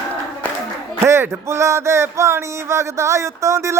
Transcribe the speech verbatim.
ਹੇਠ ਪੁਲਾਂ ਦੇ ਪਾਣੀ ਵਗਦਾ ਉੱਤੋਂ ਦੀ